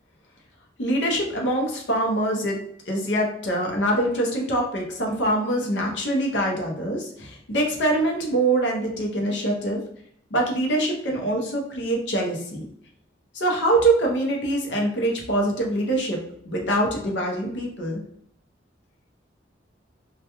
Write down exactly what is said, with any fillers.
Leadership amongst farmers it is yet uh, another interesting topic. Some farmers naturally guide others. They experiment more and they take initiative. But leadership can also create jealousy. So, how do communities encourage positive leadership without dividing people?